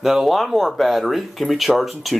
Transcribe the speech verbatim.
Now the lawnmower battery can be charged in two